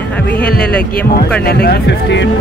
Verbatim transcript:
अभी हिलने लगी है, मूव करने लगी है।